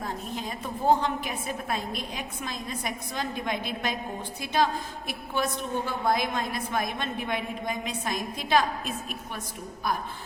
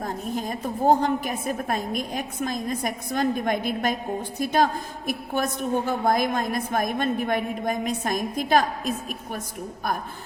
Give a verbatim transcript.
बतानी है तो वो हम कैसे बताएंगे, x minus x one divided by cos theta equals to होगा y minus Y one divided by में sine theta is equals to r।